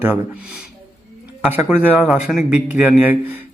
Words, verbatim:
হবে। আশা করি যারা রাসায়নিক বিক্রিয়া নিয়ে